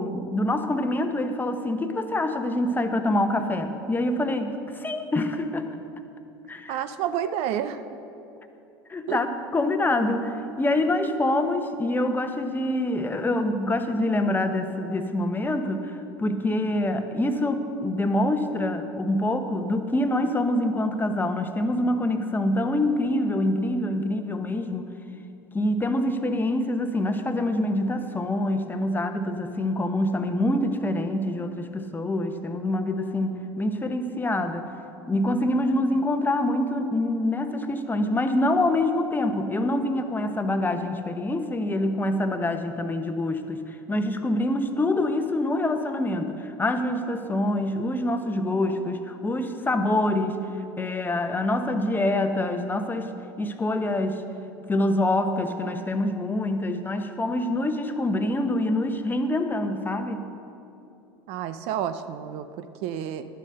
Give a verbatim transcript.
do nosso cumprimento, ele falou assim, o que, que você acha da gente sair para tomar um café? E aí eu falei, sim! Acho uma boa ideia. Tá combinado. E aí nós fomos, e eu gosto de, eu gosto de lembrar desse, desse momento, porque isso demonstra um pouco do que nós somos enquanto casal. Nós temos uma conexão tão incrível, incrível, incrível mesmo, que temos experiências assim, nós fazemos meditações, temos hábitos assim comuns também muito diferentes de outras pessoas, temos uma vida assim bem diferenciada. E conseguimos nos encontrar muito nessas questões, mas não ao mesmo tempo. Eu não vinha com essa bagagem de experiência e ele com essa bagagem também de gostos. Nós descobrimos tudo isso no relacionamento. As meditações, os nossos gostos, os sabores, é, a nossa dieta, as nossas escolhas filosóficas, que nós temos muitas. Nós fomos nos descobrindo e nos reinventando, sabe? Ah, isso é ótimo, meu, porque